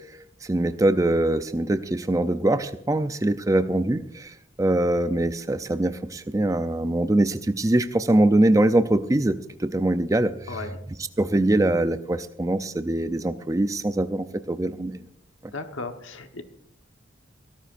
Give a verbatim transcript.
C'est une méthode, heu, c'est une méthode qui est sur nerf de gouarche. Je sais pas si elle est très répandue, heu, mais ça ça a bien fonctionné à un moment donné. C'était utilisé, je pense, à un moment donné dans les entreprises, ce qui est totalement illégal, Ouais. pour surveiller la la correspondance des des employés sans avoir, en fait, à ouvrir leur mail. Ouais. D'accord et